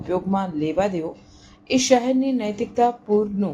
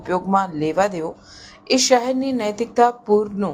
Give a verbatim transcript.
ઉપયોગમાં લેવા દેવો એ શહેરની નૈતિકતા પૂરનું